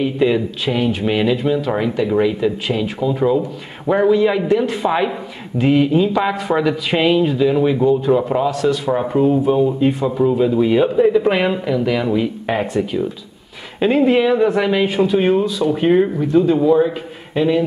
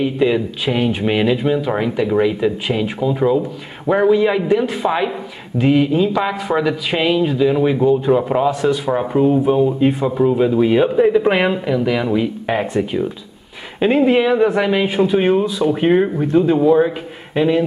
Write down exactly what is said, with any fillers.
integrated change management or integrated change control, where we identify the impact for the change, then we go through a process for approval. If approved, we update the plan and then we execute. And in the end, as I mentioned to you, so here we do the work, and in